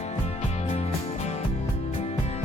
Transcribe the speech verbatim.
(no speech)